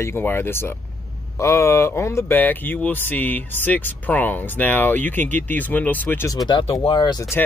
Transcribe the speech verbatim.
You can wire this up. Uh, on the back, you will see six prongs. Now, you can get these window switches without the wires attached.